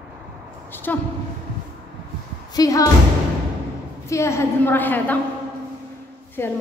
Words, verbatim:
شفتوا فيها فيها هاد المرا هذا فيها